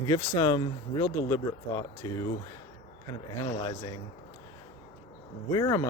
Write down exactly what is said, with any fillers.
give some real deliberate thought to kind of analyzing, where am